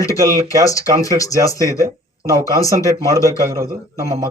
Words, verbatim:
Political caste conflicts ಜಾಸ್ತಿ ಇದೆ. ನಾವು ಕಾನ್ಸಂಟ್ರೇಟ್ ಮಾಡಬೇಕಾಗಿರೋದು ನಮ್ಮ